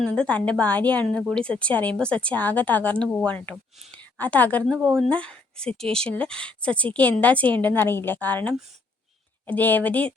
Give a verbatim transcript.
ത് തൻ്റെ ഭാര്യയാണെന്ന് കൂടി സച്ചി അറിയുമ്പോൾ സച്ചി ആകെ തകർന്നു പോവാണ് കേട്ടോ. ആ തകർന്നു പോകുന്ന സിറ്റുവേഷനിൽ സച്ചിക്ക് എന്താ ചെയ്യേണ്ടതെന്ന് അറിയില്ല. കാരണം രേവതി